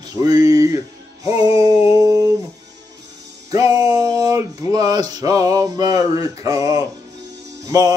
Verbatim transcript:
Sweet home. God bless America. My